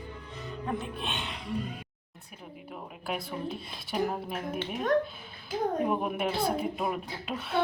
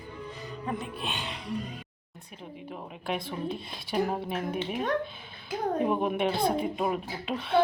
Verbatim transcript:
ಅದಕ್ಕೆ ನೆನೆಸಿರೋದು ಇದು ಅವರೆಕಾಯಿ ಸುಲ್ಡಿ ಚೆನ್ನಾಗಿ ನೆಂದಿದೆ. ಇವಾಗ ಒಂದೆರಡು ಸತಿ ತೊಳೆದ್ಬಿಟ್ಟು